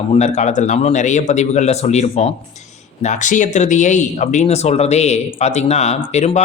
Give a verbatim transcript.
முன்னர் காலத்தில் நம்மளும் நிறைய பதிவுகளில் சொல்லியிருப்போம். இந்த அக்ஷய திருதியை அப்படின்னு சொல்கிறதே பார்த்திங்கன்னா பெரும்பாலும்